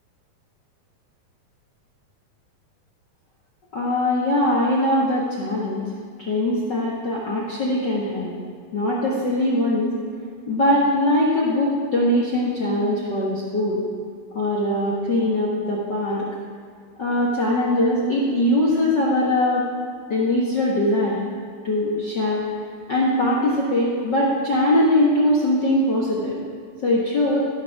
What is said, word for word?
Uh, yeah, I love the challenge. Trains that uh, actually can help, not the silly ones, but like a book donation challenge for the school or uh, clean up the park uh, challenges. It uses our uh, the natural desire to share and participate, but channel into something positive. So it shows